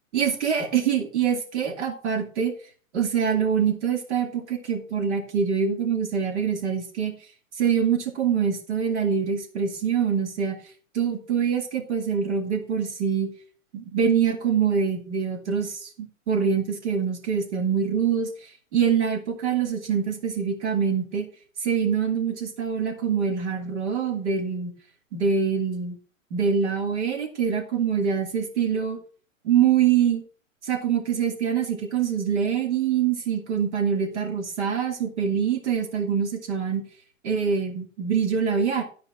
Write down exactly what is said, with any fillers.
Y es que, y, y es que aparte, o sea, lo bonito de esta época que por la que yo digo que me gustaría regresar es que se dio mucho como esto de la libre expresión, o sea, tú, tú veías que pues el rock de por sí venía como de, de otros corrientes que unos que vestían muy rudos, y en la época de los ochenta específicamente se vino dando mucho esta ola como del hard rock, del, del, del A O R, que era como ya ese estilo muy, o sea, como que se vestían así que con sus leggings y con pañoletas rosadas, su pelito y hasta algunos echaban eh, brillo labial.